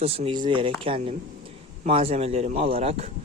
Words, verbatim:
izleyerek kendim malzemelerimi alarak